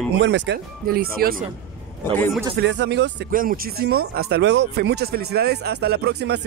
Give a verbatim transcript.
Un buen mezcal. Delicioso. Ok, muchas felicidades amigos, se cuidan muchísimo. Hasta luego, muchas felicidades, hasta la próxima.